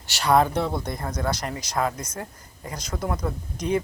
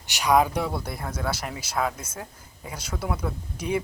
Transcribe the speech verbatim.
সার দেওয়া বলতে এখানে যে রাসায়নিক সার দিছে, এখানে শুধুমাত্র ডিএপি